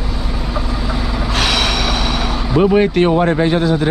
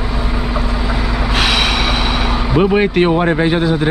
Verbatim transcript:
Bă, băiete, eu oare pe aici trebuie să